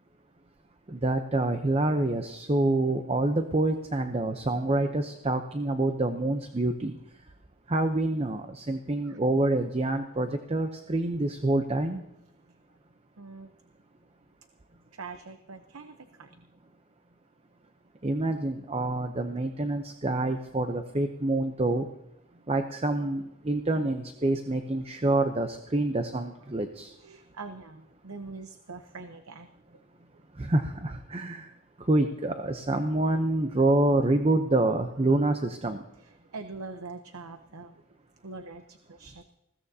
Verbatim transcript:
That uh, hilarious. So all the poets and uh, songwriters talking about the moon's beauty have been uh, simping over a giant projector screen this whole time. Mm, tragic, but kind of a kind. Imagine uh, the maintenance guy for the fake moon though, like some intern in space making sure the screen doesn't glitch. Oh no, the moon's buffering again. Quick, uh, someone draw reboot the lunar system. I'd love that job though. Lunar technician.